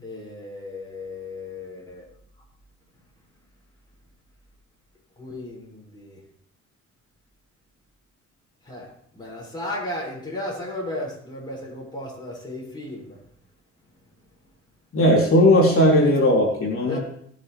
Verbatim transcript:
E quindi, eh, beh, la saga, in teoria la saga dovrebbe, dovrebbe essere composta da sei film. Eh, solo la saga dei Rocky, no? Eh,